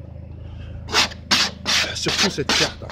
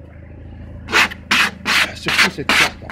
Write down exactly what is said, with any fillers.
C'est fou cette carte.